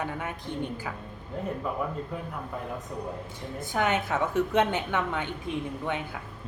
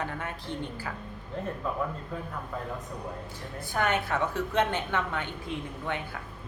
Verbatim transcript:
Banana Clinic ค่ะแล้วเห็นบอกว่ามีเพื่อนทำไปแล้วสวยใช่ไหมใช่ค่ะก็คือเพื่อนแนะนำมาอีกทีหนึ่งด้วยค่ะ